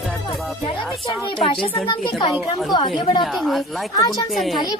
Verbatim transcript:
ग्यारहवीं चल रहे भाषा संगम के कार्यक्रम को आगे बढ़ाते हुए आज हम संथाली